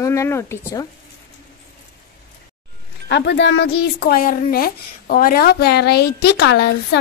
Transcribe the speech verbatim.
മൂന്നെണ്ണം ഒട്ടിച്ചു. അപ്പൊ നമുക്ക് ഈ സ്ക്വയറിന്റെ ഓരോ വെറൈറ്റി കളേഴ്സ്